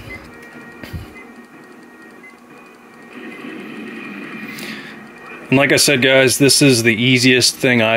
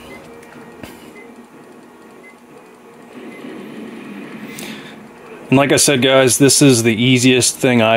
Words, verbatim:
And like I said, guys, this is the easiest thing I